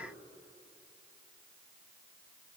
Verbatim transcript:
(no speech)